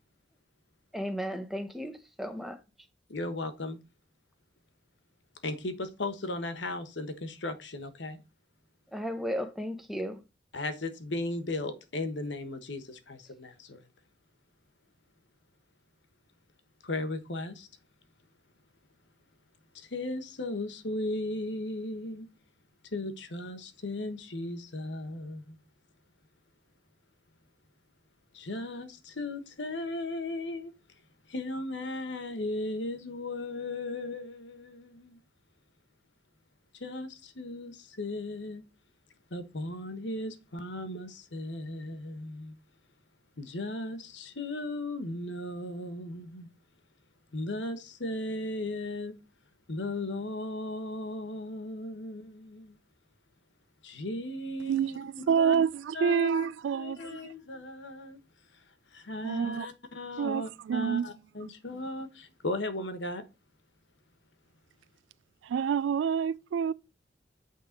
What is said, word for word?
Amen. Thank you so much. You're welcome. And keep us posted on that house and the construction, okay? I will. Thank you. As it's being built in the name of Jesus Christ of Nazareth. Prayer request. 'Tis so sweet to trust in Jesus, just to take him at his word, just to sit upon his promises, just to know, thus saith the Lord. Jesus, Jesus, Jesus, how I joy. Go ahead, woman of God. How I pro-